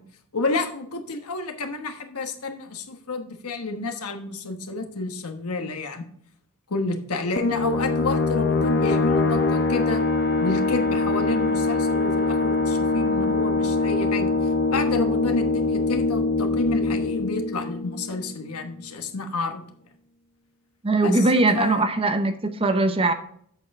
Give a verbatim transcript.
ولا وكنت الاول كمان احب استنى اشوف رد فعل الناس على المسلسلات اللي شغاله يعني كل التق... لان اوقات وقت لما كان بيعملوا ضجه كده بالكذب حوالين المسلسل وفي الاخر تشوفيه ان هو مش اي حاجه، بعد رمضان الدنيا تهدى والتقييم الحقيقي بيطلع للمسلسل يعني مش اثناء عرضه يعني. بس وبيبين انه احلى انك تتفرجي